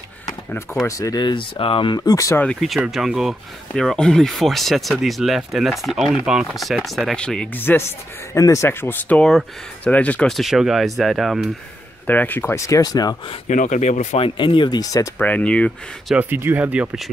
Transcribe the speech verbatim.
And of course it is um, Uxar, the Creature of Jungle. There are only four sets of these left, and that's the only Bionicle sets that actually exist in this actual store. So that just goes to show, guys, that um, they're actually quite scarce now. You're not going to be able to find any of these sets brand new. So if you do have the opportunity